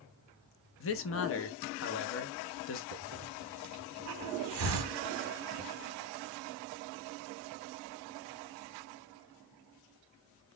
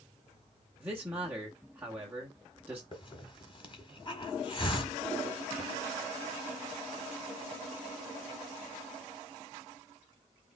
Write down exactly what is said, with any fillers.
This matter, however, does